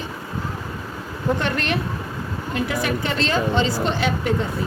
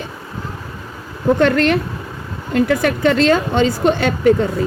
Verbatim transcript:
वो कर रही है, इंटरसेक्ट कर रही है और इसको एफ पे कर रही है।